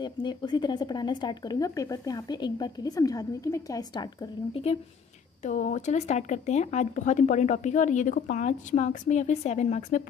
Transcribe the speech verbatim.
अपने उसी तरह से पढ़ाना स्टार्ट करूँगी और पेपर पे यहाँ पे एक बार के लिए समझा दूँगी कि मैं क्या स्टार्ट कर रही हूँ। ठीक है, तो चलो स्टार्ट करते हैं। आज बहुत इंपॉर्टेंट टॉपिक है और ये देखो पाँच मार्क्स में या फिर सेवन मार्क्स में